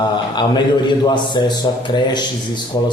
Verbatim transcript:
a, a melhoria do acesso a creches e escolas